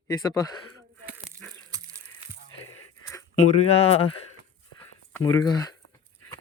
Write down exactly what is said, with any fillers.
ஏசப்பா முருகா முருகா